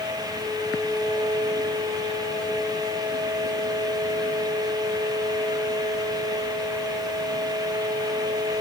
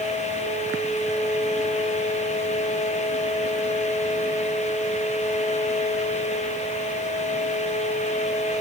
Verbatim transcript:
(no speech)